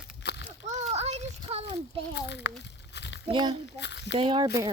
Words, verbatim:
Well, I just call them berries. Yeah, they are berries.